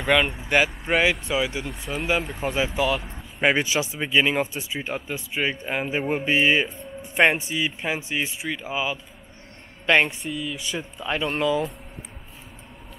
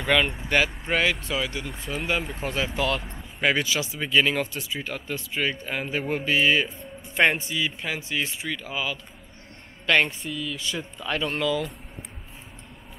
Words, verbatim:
They weren't that great, so I didn't film them because I thought maybe it's just the beginning of the street art district and there will be fancy, fancy street art, Banksy shit, I don't know.